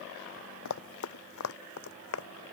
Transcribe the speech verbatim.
(no speech)